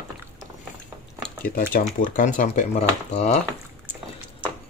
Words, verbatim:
Kita campurkan sampai merata.